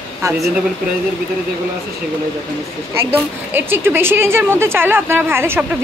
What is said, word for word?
Reasonable প্রাইসের ভিতরে যেগুলো আছে সেগুলোই দেখানোর চেষ্টা। একদম এর চেয়ে একটু বেশি রেঞ্জের মধ্যে চাইলে আপনারা ভাইদের সবটা